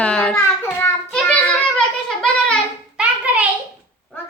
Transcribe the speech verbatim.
Merhaba arkadaşlar. Hepinize merhaba arkadaşlar. Ben Eren. Ben Karey.